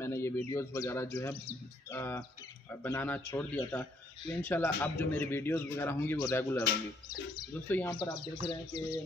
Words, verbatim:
मैंने ये वीडियोस वगैरह जो है आ, बनाना छोड़ दिया था, तो इंशाल्लाह अब जो मेरी वीडियोस वगैरह होंगी वो रेगुलर होंगी। दोस्तों यहाँ पर आप देख रहे हैं कि